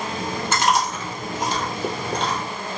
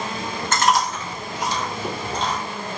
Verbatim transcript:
(no speech)